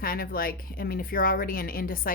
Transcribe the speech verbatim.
kind of like, I mean, if you're already an indecisive